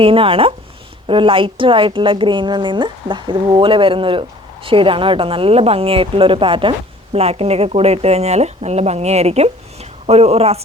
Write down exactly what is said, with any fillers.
ഗ്രീനാണ്, ഒരു ലൈറ്റർ ആയിട്ടുള്ള ഗ്രീനിൽ നിന്ന് ഇതാ ഇതുപോലെ വരുന്നൊരു ഷെയ്ഡാണ് കേട്ടോ. നല്ല ഭംഗിയായിട്ടുള്ളൊരു പാറ്റേൺ, ബ്ലാക്കിൻ്റെ ഒക്കെ കൂടെ ഇട്ട് കഴിഞ്ഞാൽ നല്ല ഭംഗിയായിരിക്കും. ഒരു റസ്റ്റ്